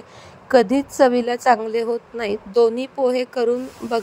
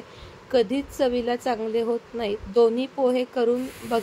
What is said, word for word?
कधीच चवीला चांगले होत नाहीत. दोन्ही पोहे करून बघा.